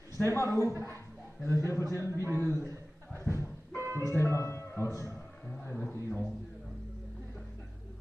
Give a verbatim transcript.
Stemmer du? Eller skal jeg fortælle en vittighed? Du stemmer. Godt. Ja, jeg har ikke nogen.